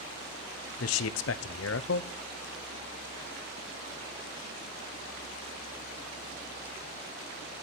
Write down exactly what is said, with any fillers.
Does she expect a miracle?